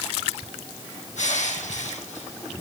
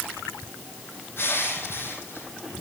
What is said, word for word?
(no speech)